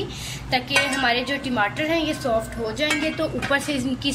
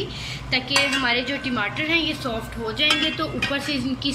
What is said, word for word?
ताकि हमारे जो टमाटर हैं ये सॉफ्ट हो जाएंगे। तो ऊपर से इनकी